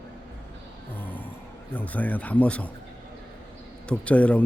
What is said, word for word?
어, 영상에 담아서 독자 여러분